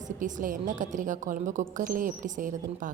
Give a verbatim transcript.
ரெசிபீஸில் எண்ணெய் கத்திரிக்காய் குழம்பு குக்கர்லேயே எப்படி செய்கிறதுன்னு பார்க்கலாம்.